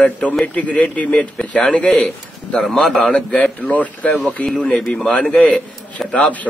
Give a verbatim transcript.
automatic readymade पहचान गए, धर्माधान get lost के वकीलों ने भी मान गए, शटाब